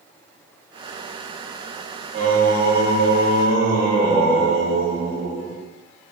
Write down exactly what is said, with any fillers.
Oh.